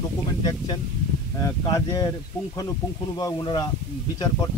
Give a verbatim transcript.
Document দেখছেন, কাজের পুঙ্খানুপুঙ্খানুভাবে ওনারা বিচার করছেন।